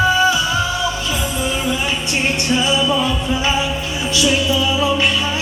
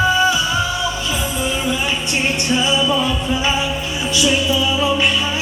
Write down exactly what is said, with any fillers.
ช่วยต่อลมหาย